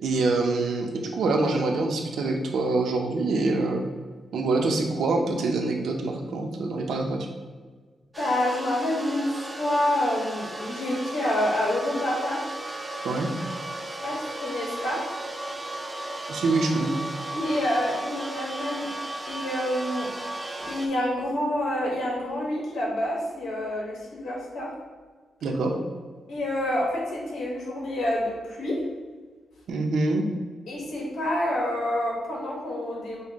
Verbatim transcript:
Et, euh, et du coup, voilà, moi j'aimerais bien discuter avec toi aujourd'hui. Et euh, donc voilà, toi, c'est quoi un peu tes anecdotes marquantes dans les parcs d'attractions? Bah, je me rappelle une fois, euh, j'ai été à, à Europa Park, Ouais. je sais pas si tu connais ça. Si, oui, je connais. Et, euh, et, euh, et il y a un grand, euh, il y a un grand huit là-bas, c'est euh, le Silver Star. D'accord. Et euh, en fait, c'était une journée euh, de pluie. Mhm. Et c'est pas euh, pendant qu'on dé-